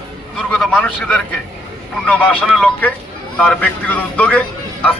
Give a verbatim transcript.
দুর্গত মানুষদেরকে পুনর্বাসনের লক্ষ্যে তার ব্যক্তিগত উদ্যোগে